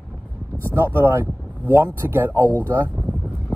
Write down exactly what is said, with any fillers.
It's not that I want to get older.